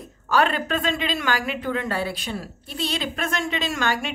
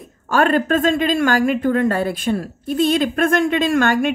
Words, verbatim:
are represented in magnitude and direction. ఇది represented in magnitude